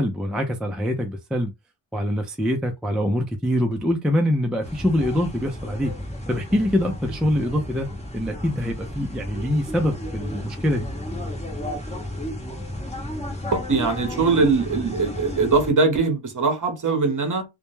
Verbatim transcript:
وانعكس على حياتك بالسلب وعلى نفسيتك وعلى أمور كتير، وبتقول كمان إن بقى في شغل إضافي بيحصل عليك، طب احكِ لي كده أكتر الشغل الإضافي ده، لإن أكيد هيبقى في يعني ليه سبب في المشكلة دي. يعني الشغل ال ال ال الإضافي ده جِه بصراحة بسبب إن أنا